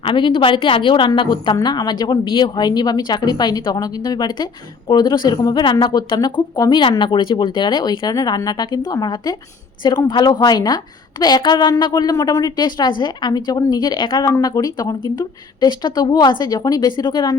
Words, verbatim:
আমি কিন্তু বাড়িতে আগেও রান্না করতাম না, আমার যখন বিয়ে হয়নি বা আমি চাকরি পাইনি তখনও কিন্তু আমি বাড়িতে কোনোদিনও সেরকমভাবে রান্না করতাম না, খুব কমই রান্না করেছি বলতে গেলে। ওই কারণে রান্নাটা কিন্তু আমার হাতে সেরকম ভালো হয় না। তবে একার রান্না করলে মোটামুটি টেস্ট আছে, আমি যখন নিজের একা রান্না করি তখন কিন্তু টেস্টটা তবুও আসে। যখনই বেশি লোকের রান্না